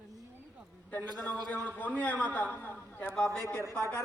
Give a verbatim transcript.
ਤਿੰਨ ਦਿਨ ਹੋ ਗਏ ਹੁਣ ਫੋਨ ਨਹੀਂ ਆਇਆ ਮਾਤਾ। ਕਹਿ ਬਾਬੇ ਕਿਰਪਾ ਕਰ